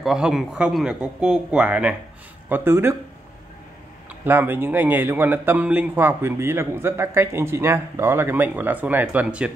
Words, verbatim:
có hồng không này, có cô quả này, có tứ đức. Làm với những ngành nghề liên quan đến tâm linh, khoa học, huyền bí là cũng rất đắc cách anh chị nha. Đó là cái mệnh của lá số này, tuần triệt